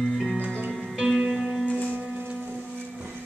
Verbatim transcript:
(no speech)